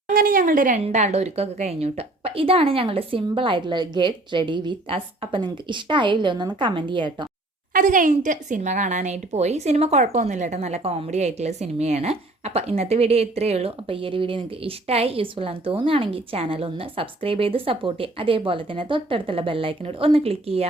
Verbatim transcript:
അങ്ങനെ ഞങ്ങളുടെ രണ്ടാളുടെ ഒരുക്കമൊക്കെ കഴിഞ്ഞു കേട്ടോ. അപ്പം ഇതാണ് ഞങ്ങളുടെ സിമ്പിൾ ആയിട്ടുള്ള ഗെറ്റ് റെഡി വിത്ത് അസ്. അപ്പം നിങ്ങൾക്ക് ഇഷ്ടമായില്ലോ എന്നൊന്ന് കമൻറ്റ് ചെയ്യാം കേട്ടോ. അത് കഴിഞ്ഞിട്ട് സിനിമ കാണാനായിട്ട് പോയി. സിനിമ കുഴപ്പമൊന്നുമില്ല കേട്ടോ, നല്ല കോമഡി ആയിട്ടുള്ള സിനിമയാണ്. അപ്പോൾ ഇന്നത്തെ വീഡിയോ ഇത്രയേ ഉള്ളൂ. അപ്പോൾ ഈ ഒരു വീഡിയോ നിങ്ങൾക്ക് ഇഷ്ടമായി യൂസ്ഫുൾ ആണെന്ന് തോന്നുകയാണെങ്കിൽ ചാനൽ ഒന്ന് സബ്സ്ക്രൈബ് ചെയ്ത് സപ്പോർട്ട് ചെയ്യുക. അതേപോലെ തന്നെ തൊട്ടടുത്തുള്ള ബെല്ലൈക്കനോട് ഒന്ന് ക്ലിക്ക് ചെയ്യുക.